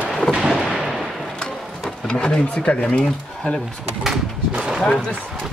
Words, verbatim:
طب ما كده يمسك اليمين.